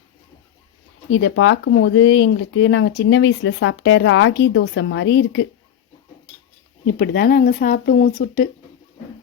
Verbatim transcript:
இதை பார்க்கும்போது எங்களுக்கு நாங்கள் சின்ன வயசில் சாப்பிட்ட ராகி தோசை மாதிரி இருக்குது. இப்படி தான் நாங்கள் சாப்பிடுவோம் சுட்டு.